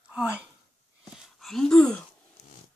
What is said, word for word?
아, 안 보여요.